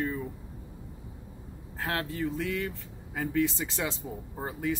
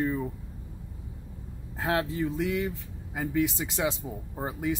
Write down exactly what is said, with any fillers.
to have you leave and be successful, or at least